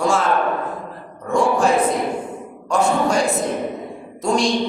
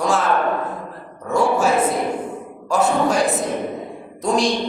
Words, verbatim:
তোমার রোগ হয়েছে, অসুখ হয়েছে, তুমি